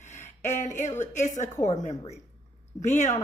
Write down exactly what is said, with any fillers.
And it, it's a core memory. Being on